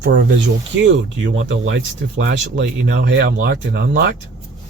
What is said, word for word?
for a visual cue. Do you want the lights to flash, let you know, hey, I'm locked and unlocked?